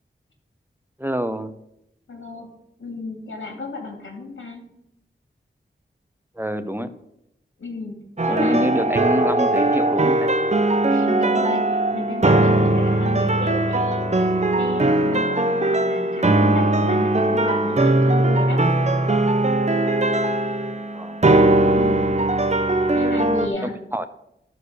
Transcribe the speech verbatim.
Hello, Alo, ừm, chào bạn, có phải bằng Thắng không ta? ờ, đúng đấy. Ừm, Hôm nay như được anh Long giới thiệu đúng không ta? đúng vậy, mình đang được bạn à, Long giới thiệu thì cái um, em bảo là Thắng đang rảnh khả năng là muốn gọi nói chuyện cho vui đó. Ờ, Ừm, nên là gì cho à, mình hỏi.